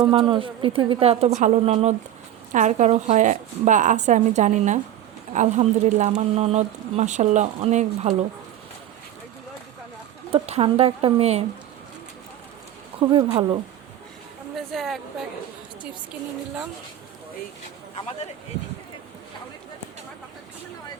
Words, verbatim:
মানুষ পৃথিবীতে এত ভালো ননদ আর কারো হয় বা আছে আমি জানি না। আলহামদুলিল্লাহ আমার ননদ মাশাআল্লাহ অনেক ভালো। তো ঠান্ডা একটা মেয়ে, খুবই ভালো। আমরা যে এক ব্যাগ চিপস কিনে নিলাম।